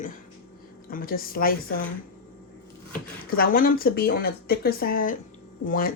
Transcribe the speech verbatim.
I'm gonna just slice them because I want them to be on the thicker side once